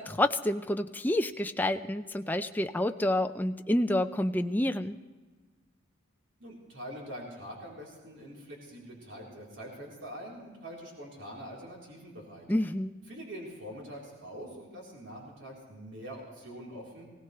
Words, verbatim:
trotzdem produktiv gestalten, zum Beispiel Outdoor und Indoor kombinieren? Nun, teile deinen Tag am besten in flexible Teit- äh, Zeitfenster ein und halte spontane Alternativen bereit. Mhm. Viele gehen vormittags raus und lassen nachmittags mehr Optionen offen,